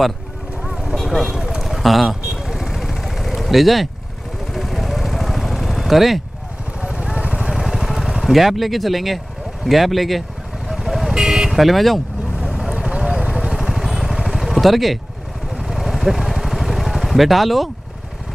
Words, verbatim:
पर हाँ ले जाएं, करें, गैप लेके चलेंगे, गैप लेके। पहले मैं जाऊं उतर के, बैठा लो।